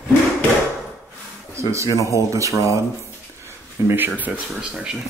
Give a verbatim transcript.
So this is gonna hold this rod and make sure it fits first, actually.